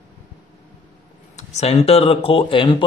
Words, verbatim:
centre रखो M पर